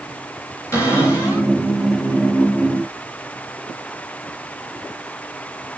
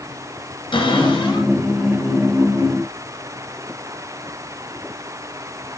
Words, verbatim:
(no speech)